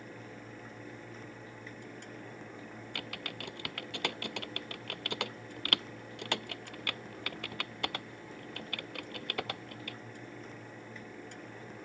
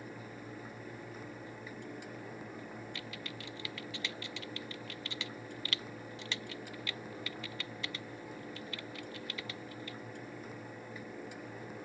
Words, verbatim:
(no speech)